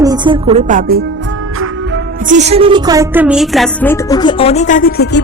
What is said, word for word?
নিজের করে পাবে। জিশানেরই কয়েকটা মেয়ে ক্লাসমেট ওকে অনেক আগে থেকে